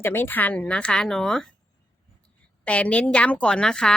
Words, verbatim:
จะไม่ทันนะคะเนาะแต่เน้นย้ำก่อนนะคะ